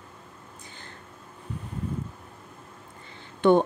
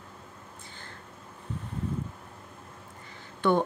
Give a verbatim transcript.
तो